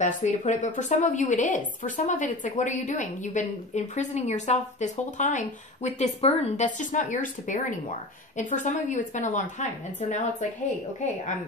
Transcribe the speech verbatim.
best way to put it. But for some of you, it is. For some of it, it's like, what are you doing? You've been imprisoning yourself this whole time with this burden that's just not yours to bear anymore. And for some of you, it's been a long time. And so now it's like, hey, okay, I'm